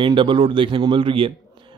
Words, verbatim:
Double odd देखने को मिल रही है।